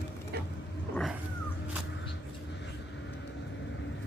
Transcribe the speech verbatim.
(no speech)